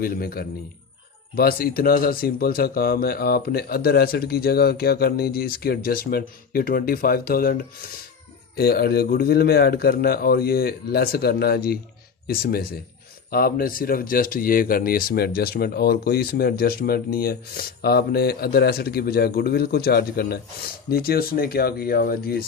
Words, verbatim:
Bill में करनी है। बस इतना सा सिंपल सा काम है। आपने अदर एसेट की जगह क्या करनी जी, इसकी एडजस्टमेंट ये ट्वेंटी फाइव थाउजेंड गुडविल में ऐड करना है और ये लेस करना है जी इसमें से। आपने सिर्फ जस्ट ये करनी है इसमें एडजस्टमेंट, और कोई इसमें एडजस्टमेंट नहीं है। आपने अदर एसेट की बजाय गुडविल को चार्ज करना है। नीचे उसने क्या किया हुआ जी,